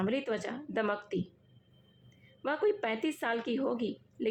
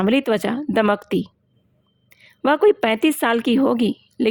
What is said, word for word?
सांवली त्वचा दमकती। वह कोई पैंतीस साल की होगी,